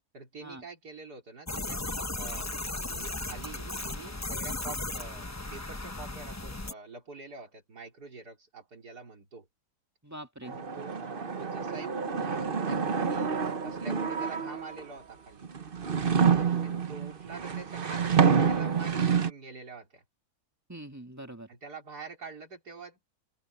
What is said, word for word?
तर त्यांनी काय केलेलं होतं ना, खाली सगळ्या पेपरच्या कॉप्या लपवलेल्या होत्या, मायक्रो झेरॉक्स आपण ज्याला म्हणतो. बापरे. असल्यामुळे त्याला घाम आलेला होता खाली, तो उठला तर त्याच्या गेलेल्या होत्या. बरोबर. त्याला बाहेर काढलं तर तेव्हा